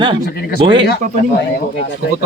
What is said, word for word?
Buhi.